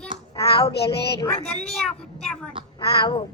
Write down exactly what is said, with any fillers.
હા આવો બે મિનિટમાં જલ્દી આવો ફટાફટ. હા આવો.